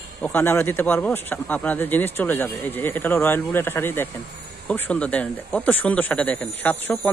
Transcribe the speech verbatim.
ওখানে আমরা দিতে পারবো, আপনাদের জিনিস চলে যাবে। এই যে এটা হলো রয়্যাল ব্লু একটা শাড়ি, দেখেন খুব সুন্দর, দেখেন কত সুন্দর শাড়িটা, দেখেন সাতশো